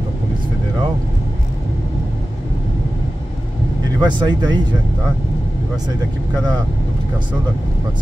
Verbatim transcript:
da Polícia Federal. Ele vai sair daí já, tá? Ele vai sair daqui por causa da duplicação da